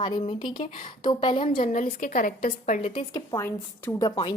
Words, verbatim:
बारे में, ठीक है। तो पहले हम जनरल इसके करेक्टर्स पढ़ लेते हैं, इसके पॉइंट्स, टू द पॉइंट